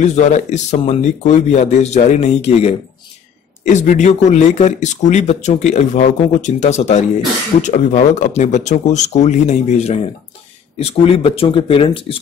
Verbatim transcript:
Police द्वारा इस संबंधी कोई भी आदेश जारी नहीं किए गए। इस वीडियो को लेकर स्कूली बच्चों के अभिभावकों को चिंता सता रही है। कुछ अभिभावक अपने बच्चों को स्कूल ही नहीं भेज रहे हैं। स्कूली बच्चों के पेरेंट्स